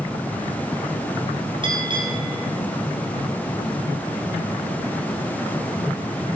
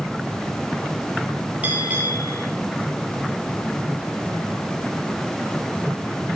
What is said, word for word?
(no speech)